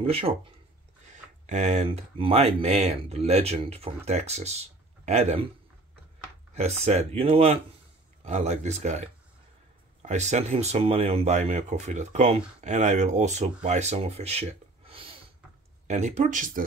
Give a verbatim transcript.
in the shop. And my man, the legend from Texas, Adam, has said, you know what? I like this guy. I sent him some money on buy me a coffee dot com, and I will also buy some of his shit. And he purchased this.